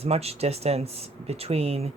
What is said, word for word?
as much distance between